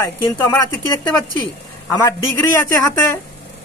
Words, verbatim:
কিন্তু আমরা আজকে কি দেখতে পাচ্ছি, আমার ডিগ্রি আছে হাতে,